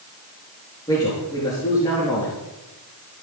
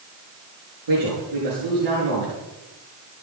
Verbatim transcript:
Rachel, you just lose down a moment.